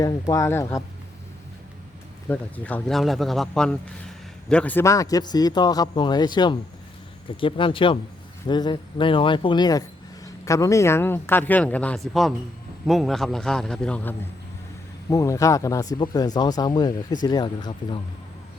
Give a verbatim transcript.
เที่ยงกว่าแล้วครับเลิกกับกินข้าวกินน้ำแล้วเพื่อกับพักผ่อนเดี๋ยวกับซิมาเก็บสีต่อครับตรงไหนเชื่อมกับเก็บงานเชื่อมน้อยๆพวกนี้กับคันว่ามีหยังคาดเคลื่อนกันนาสีพร้อมมุ่งนะครับราคานะครับพี่น้องครับนี่มุ่งราคากันนาสีพวกเกินสองสามหมื่นก็คือสีเหลี่ยวอยู่ครับพี่น้อง